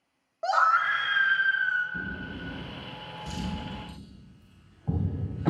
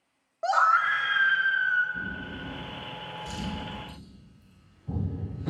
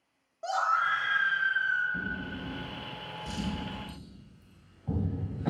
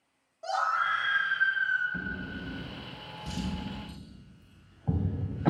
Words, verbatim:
(no speech)